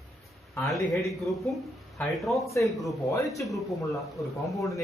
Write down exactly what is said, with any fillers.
ആൽഡിഹൈഡിക് ഗ്രൂപ്പും ഹൈഡ്രോക്സൈൽ ഗ്രൂപ്പും OH ഗ്രൂപ്പുമുള്ള ഒരു കോമ്പൗണ്ടിനെ